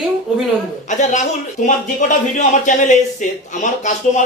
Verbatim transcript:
অভিনন্দন। আচ্ছা রাহুল, তোমার যে কটা ভিডিও আমার চ্যানেলে এসছে, আমার কাস্টমার